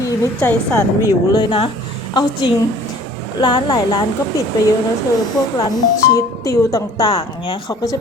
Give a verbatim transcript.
ทีนี้ใจสั่นหวิวเลยนะเอาจริงร้านหลายร้านก็ปิดไปเยอะนะเธอพวกร้านชีสติวต่างๆเงี้ยเขาก็จะ